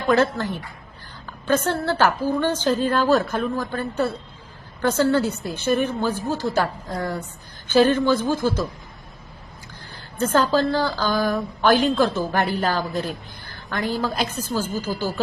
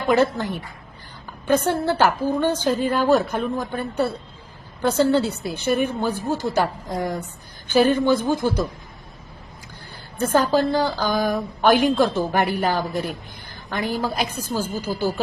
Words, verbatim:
पडत नाहीत. प्रसन्नता पूर्ण शरीरावर खालून वरपर्यंत प्रसन्न दिसते. शरीर मजबूत होतात, शरीर मजबूत होतं. जसं आपण ऑइलिंग करतो गाडीला वगैरे आणि मग ॲक्सिस मजबूत होतो.